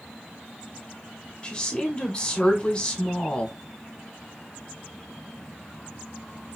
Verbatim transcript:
She seemed absurdly small.